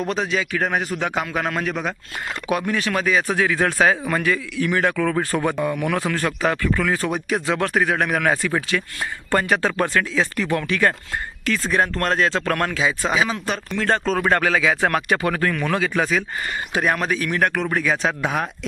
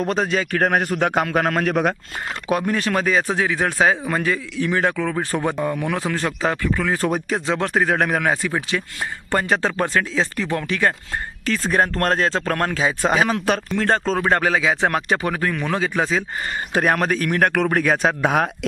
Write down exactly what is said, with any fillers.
सोबतच जे कीटकनाशक सुद्धा काम करणार. म्हणजे बघा कॉम्बिनेशनमध्ये याचं जे रिझल्ट्स आहे म्हणजे इमिडाक्लोप्रिड सोबत म्हणून समजू शकता फिफ्टोनिल सोबत इतके जबरदस्त रिझल्ट आहे मित्रांनो ॲसिपेटचे पंच्याहत्तर पर्सेंट एस पी फॉर्म. ठीक आहे, तीस ग्रॅम तुम्हाला जे याचं प्रमाण घ्यायचं आहे. त्यानंतर इमिडाक्लोप्रिड आपल्याला घ्यायचं आहे. मागच्या फवारणी तुम्ही मोनो घेतलं असेल तर यामध्ये इमिडाक्लोप्रिड घ्यायचा दहा